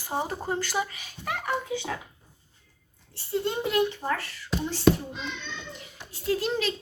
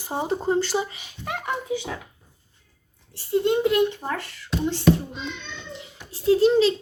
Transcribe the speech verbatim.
Sağda koymuşlar. Yani arkadaşlar istediğim bir renk var. Onu istiyorum. İstediğim renk